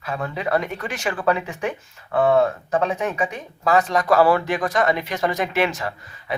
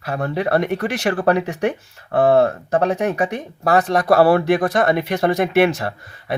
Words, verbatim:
five hundred अनि equity सेयरको पनि त्यस्तै तपाईँलाई चाहिँ कति पाँच लाखको अमाउन्ट दिएको छ अनि फेस भ्यालु चाहिँ टेन छ